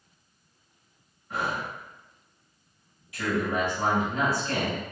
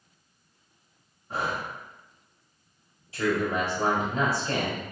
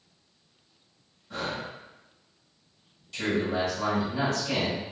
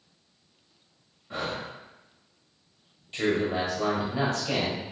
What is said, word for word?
True, the last line did not scan,